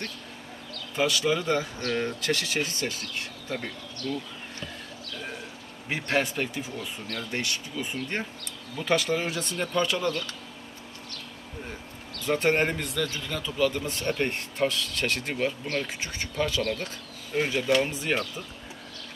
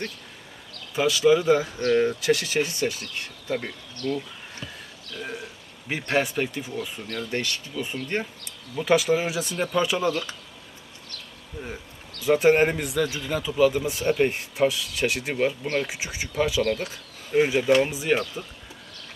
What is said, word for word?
Taşları da e, çeşit çeşit seçtik. Tabii bu e, bir perspektif olsun, yani değişiklik olsun diye. Bu taşları öncesinde parçaladık. E, zaten elimizde Cüdi'den topladığımız epey taş çeşidi var. Bunları küçük küçük parçaladık. Önce dağımızı yaptık.